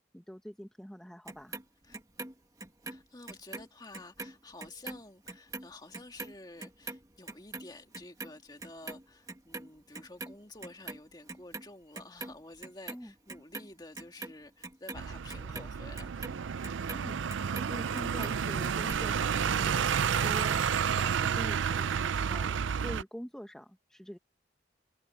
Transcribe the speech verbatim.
你都最近平衡的还好吧？嗯，我觉得话好像呃，好像是有一点这个觉得，嗯，比如说工作上有点过重了，我就在嗯。努力的，就是再把它平衡回来。嗯，那这个工作是工作上的这个说，嗯，呃，过于工作上，是这个